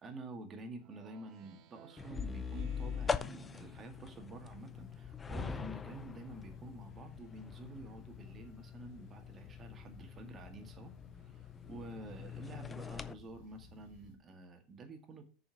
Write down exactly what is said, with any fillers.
أنا وجيراني كنا دايمًا ده أصلًا بيكون طابع ال الحياة في راس البر عامةً، واضح إن الجيران دايمًا بيكونوا مع بعض وبينزلوا يقعدوا بالليل مثلًا بعد العشا لحد الفجر قاعدين سوا، واللعب بقى هزار مثلًا آآ، ده بيكون